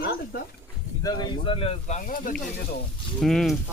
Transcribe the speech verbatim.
इधर चांगला